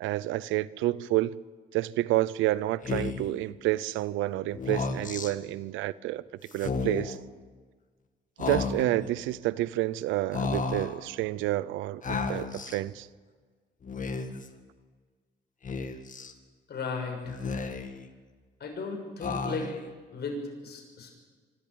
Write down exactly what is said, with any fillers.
as I said, truthful, just because we are not trying to impress someone or impress anyone in that uh, particular place. Just uh, this is the difference uh, with the stranger or with the, the friends. with his Right. they. I don't think like with s- s-